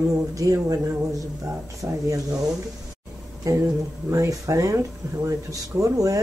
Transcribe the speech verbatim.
I moved here when I was about five years old, and my friend I went to school with